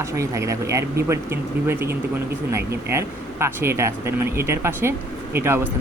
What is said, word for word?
পাশাপাশি থাকে, দেখো এর বিপরীত কিন্তু বিপরীতে কিন্তু কোনো কিছু নাই, কিন্তু এর পাশে এটা আছে, তার মানে এটার পাশে এটা অবস্থান